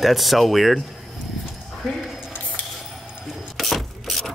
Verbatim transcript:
That's so weird.